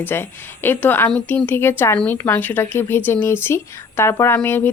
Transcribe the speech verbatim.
যায়। এই তো আমি তিন থেকে চার মিনিট মাংসটাকে ভেজে নিয়েছি। তারপর আমি এর